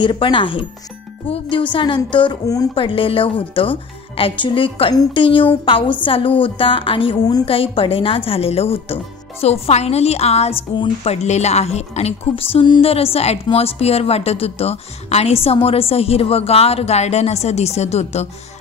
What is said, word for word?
पण आहे. खूप दिवसानंतर ऊन पडलेलं होतं. ॲक्च्युली कंटिन्यू पाऊस चालू होता आणि ऊन काही पडेना झालेलं होतं. सो फायनली आज ऊन पडलेलं आहे आणि खूप सुंदर असं ॲटमॉस्फिअर वाटत होतं आणि समोर असं हिरवगार गार्डन असं दिसत होतं.